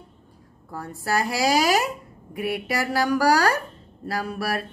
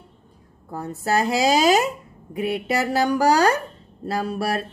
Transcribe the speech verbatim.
कौन सा है? Greater number number